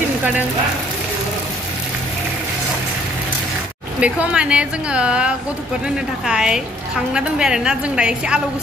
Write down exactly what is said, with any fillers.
kadang बेखौ माने जोङो गथ'फोर होनो थाखाय खांना दोनबाय आरोना जों दा एसे आलौ